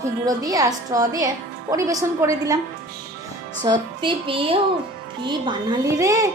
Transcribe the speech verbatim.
গুঁড়ো দিয়ে আর স্ট্র দিয়ে পরিবেশন করে দিলাম। সত্যি পিউ কি বানালি রে।